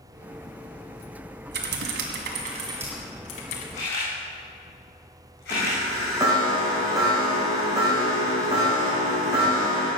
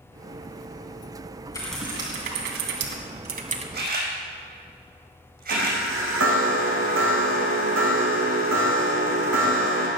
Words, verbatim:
(no speech)